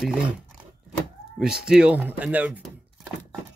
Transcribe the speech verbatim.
Everything was steel, and that